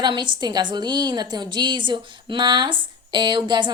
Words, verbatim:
Geralmente tem gasolina, tem o diesel, mas é, o gás